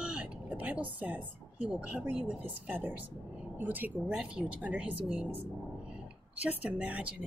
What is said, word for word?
God, the Bible says he will cover you with his feathers. You will take refuge under his wings. Just imagine